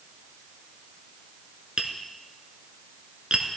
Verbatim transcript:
(no speech)